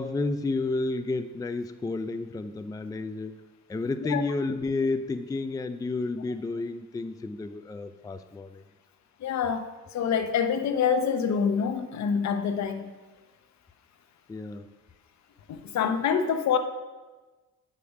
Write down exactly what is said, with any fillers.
office you will get nice scolding from the manager. Everything you will be thinking and you will be doing things in the uh, fast morning. Yeah, so like everything else is ruined, no? And at the time, Yeah. sometimes the fault.